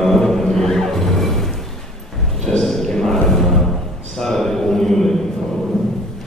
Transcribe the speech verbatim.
C'è chiamare una sala di comunione